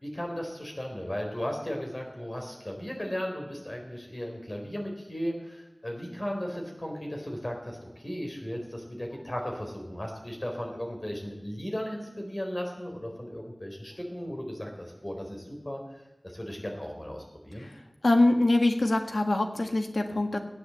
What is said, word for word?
Wie kam das zustande? Weil du hast ja gesagt, du hast Klavier gelernt und bist eigentlich eher im Klaviermetier. Äh, wie kam das jetzt konkret, dass du gesagt hast: „Okay, ich will jetzt das mit der Gitarre versuchen?“ Hast du dich da von irgendwelchen Liedern inspirieren lassen oder von irgendwelchen Stücken, wo du gesagt hast: „Boah, das ist super, das würde ich gern auch mal ausprobieren?“ Ähm, ne, wie ich gesagt habe, hauptsächlich der Punkt, da